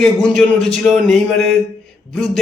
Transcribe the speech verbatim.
গুঞ্জন উঠেছিল নেইমারের বিরুদ্ধে